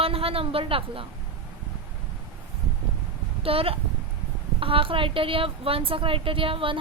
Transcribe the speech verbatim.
पण हा नंबर टाकला तर हा क्रायटेरिया वनचा क्रायटेरिया वन